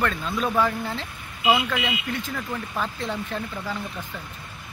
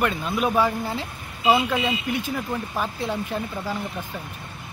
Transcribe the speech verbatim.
పడింది. అందులో భాగంగానే పవన్ కళ్యాణ్ పిలిచినటువంటి పార్టీల అంశాన్ని ప్రధానంగా ప్రస్తావించారు.